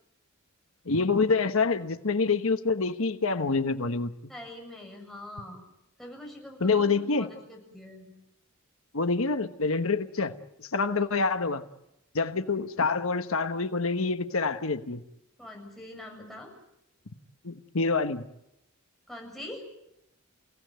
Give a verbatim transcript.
ये मूवी तो ऐसा है जिसने नहीं देखी उसने देखी क्या मूवी है बॉलीवुड की। सही में हाँ। कभी खुशी कभी तूने गम वो तो मुझे देखी है, बहुत अच्छी लगती है। वो देखी ना लेजेंडरी पिक्चर, इसका नाम तेरे को याद होगा। जब भी तू स्टार गोल्ड स्टार मूवी खोलेगी ये पिक्चर आती रहती है। कौन सी नाम बता। हीरो वाली। कौन सी।